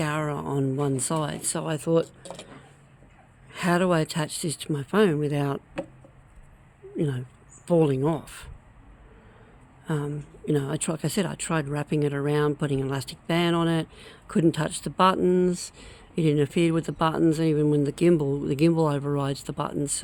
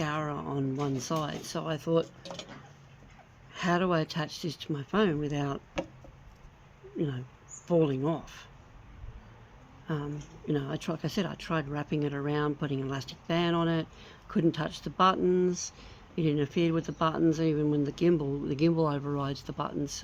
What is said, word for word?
mascara on one side, so I thought, how do I attach this to my phone without, you know, falling off? Um, you know, I try, like I said, I tried wrapping it around, putting an elastic band on it, couldn't touch the buttons, it interfered with the buttons, and even when the gimbal, the gimbal overrides the buttons.